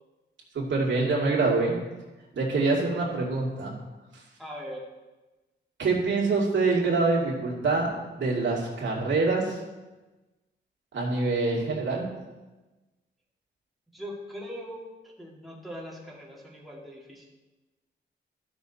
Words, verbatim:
Súper bien, ya me gradué. Le quería hacer una pregunta. A ver, ¿Qué piensa usted del grado de dificultad de las carreras a nivel general? yo creo que no todas las carreras son igual de difíciles.